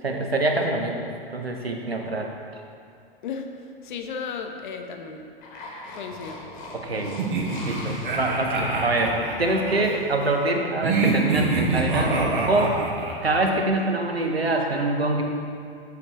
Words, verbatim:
Sería casi lo mismo. Entonces sí, neutral. Sí, yo eh, también coincido. Ok, listo. Fácil. A ver, tienes que aplaudir cada vez que terminas de encadenar o cada vez que tienes una buena idea, suena un gong